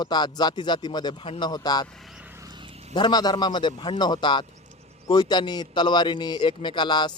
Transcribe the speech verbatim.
होतात, जाती जातीमध्ये भांडणं होतात, धर्माधर्मामध्ये भांडणं होतात, कोयत्यांनी तलवारीनी एकमेकाला